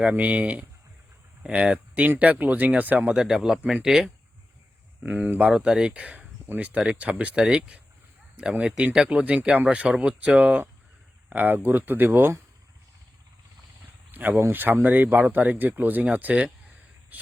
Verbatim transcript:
আগামী তিনটা ক্লোজিং আছে আমাদের ডেভেলপমেন্টে, বারো তারিখ, উনিশ তারিখ, ছাব্বিশ তারিখ, এবং এই তিনটা ক্লোজিংকে আমরা সর্বোচ্চ গুরুত্ব দিব। এবং সামনের এই বারো তারিখ যে ক্লোজিং আছে